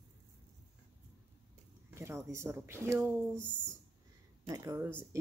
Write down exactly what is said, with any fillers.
Get all these little peels that goes